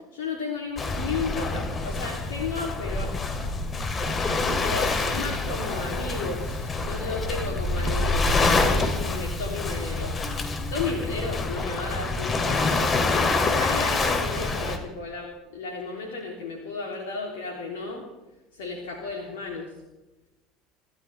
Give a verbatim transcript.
Yo no tengo ningún límite, o sea, tengo, pero más como amigos. No tengo como amigos que tomen el dedo, tipo, la, la, el momento en el que me pudo haber dado que era Renault, se le escapó de las manos.